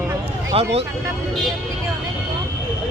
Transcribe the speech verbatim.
আর